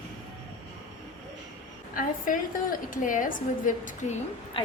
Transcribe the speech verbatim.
I filled the eclairs with whipped cream. I